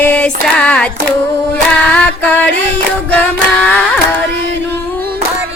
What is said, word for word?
સાચું આ કળિયુગમાં